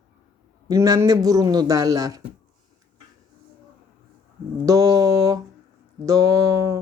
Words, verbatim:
bilmem ne burunlu derler. Do, do.